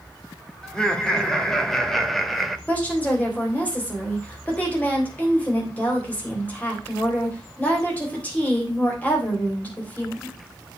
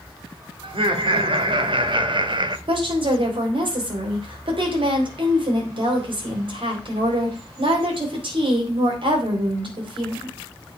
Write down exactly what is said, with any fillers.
Questions are therefore necessary, but they demand infinite delicacy and tact in order neither to fatigue nor ever wound the feeling.